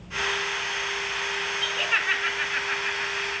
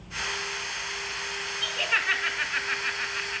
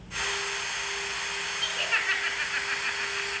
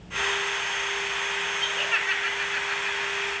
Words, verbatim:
(no speech)